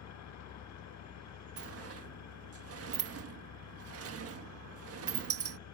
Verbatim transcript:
(no speech)